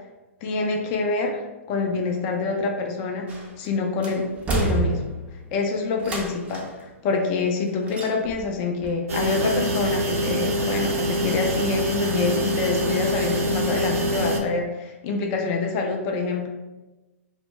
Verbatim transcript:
tiene que ver con el bienestar de otra persona, sino con el tuyo mismo. Eso es lo principal, porque si tú primero piensas en que hay otra persona que, bueno, que te quiere así, y te descuidas sabiendo que más adelante te va a traer implicaciones de salud, por ejemplo,